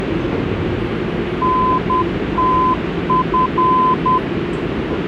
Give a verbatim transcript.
(no speech)